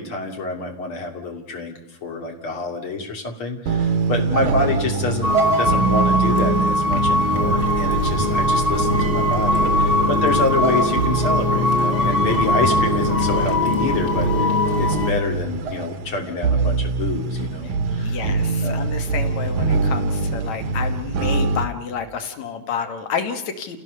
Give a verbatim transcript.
times where I might wanna have a little drink for, like, the holidays or something, but my body just doesn't doesn't wanna do that as much anymore, and it just I just listen to my body. But there's other ways you can celebrate, you know, and maybe ice cream isn't so healthy either, but it's better than, you know, chugging down a bunch of booze, you know? Yes, I'm Uh the same way when it comes to like I may buy me like a small bottle. I used to keep